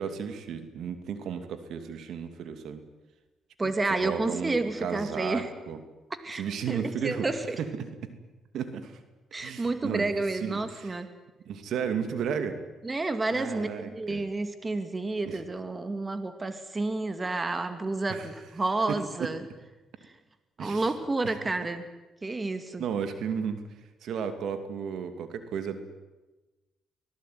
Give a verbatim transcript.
pra se vestir. Não tem como ficar feio se vestindo no frio, sabe? Tipo, Pois é, você aí eu coloca consigo um ficar feia. casaco, se vestindo no Vestindo frio. feia. Muito Não, é brega mesmo, impossível. nossa senhora. Sério, muito brega? Né, várias Caraca. meias esquisitas, um- uma roupa cinza, a blusa rosa. Loucura, cara. Que isso? Não, acho que, sei lá, eu coloco qualquer coisa